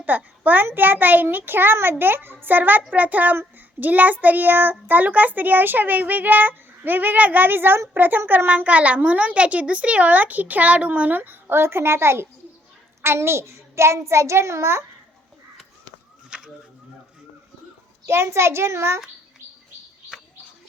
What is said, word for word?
पण त्या ताईंनी खेळामध्ये सर्वात प्रथम जिल्हास्तरीय तालुकास्तरीय अशा वेगवेगळ्या वेगवेगळ्या गावी जाऊन प्रथम क्रमांक आला, म्हणून त्याची दुसरी ओळख ही खेळाडू म्हणून ओळखण्यात आली. आणि त्यांचा जन्म त्यांचा जन्म